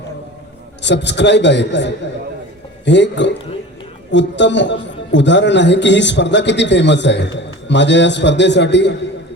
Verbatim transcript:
Subscribe आहेत, हे एक उत्तम उदाहरण आहे की ही स्पर्धा किती फेमस आहे. माझ्या या स्पर्धेसाठी